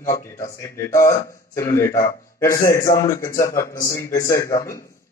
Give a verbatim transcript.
of data, same data or similar data. Let's say example, you can say for clustering based example,